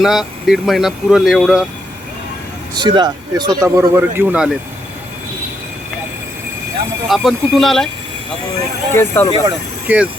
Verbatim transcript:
ना दीड महिना पुरल एवढं शिदा ते स्वतः बरोबर घेऊन आलेत. आपण कुठून आलाय? केज तालुका. केज